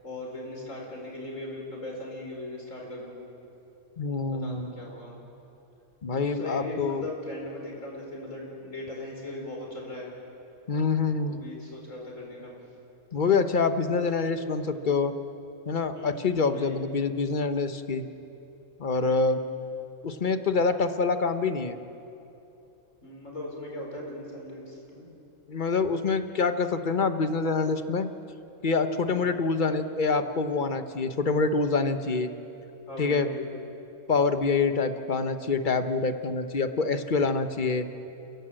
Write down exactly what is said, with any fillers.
और business start करने के लिए भी अभी तो पैसा नहीं है कि बिजनेस स्टार्ट कर लूँ। पता नहीं हम्म, क्या होगा। भाई दूसरा एक आप भी तो मतलब ट्रेंड में देख रहा हूँ, जैसे मतलब डेटा साइंस भी बहुत चल रहा है। हम्म हम्म, वो हम्म, भी सोच रहा था करने का। वो भी अच्छा, आप बिजनेस एनालिस्ट बन सकते हो, है ना। अच्छी जॉब्स है हम्म। मतलब बिजनेस एनालिस्ट की। और अ, उसमें तो ज़्यादा टफ वाला काम भी नहीं है। हम्म, मतलब उसमें क्या होता है बिजनेस एनालिटिक्स में? मतलब उसमें क्या कर सकते हैं ना आप बिजनेस एनालिस्ट में, कि छोटे मोटे टूल्स आने ए, आपको वो आना चाहिए, छोटे मोटे टूल्स आने चाहिए। हाँ ठीक है। वही वही। पावर बीआई टाइप का आना चाहिए, टैबलू टाइप का आना चाहिए, आपको एसक्यूएल आना चाहिए।